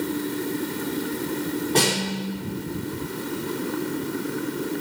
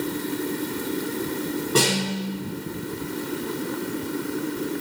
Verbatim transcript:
(no speech)